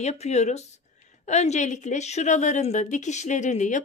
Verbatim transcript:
yapıyoruz. Öncelikle şuralarında dikişlerini yapıyoruz.